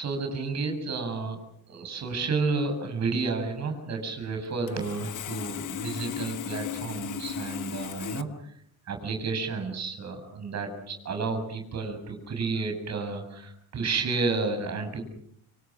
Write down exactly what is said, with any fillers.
So the thing is, uh, social media, you know, that's refer uh, to digital platforms and uh, you know applications uh, that allow people to create, uh, to share, and to